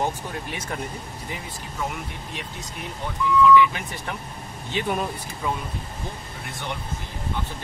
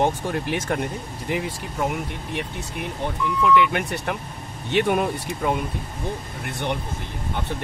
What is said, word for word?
Box को replace करने थे। जितने भी इसकी प्रॉब्लम थी, टीएफटी स्क्रीन और इंफोटेनमेंट सिस्टम, ये दोनों इसकी प्रॉब्लम थी, वो रिजॉल्व हो गई है। आप सब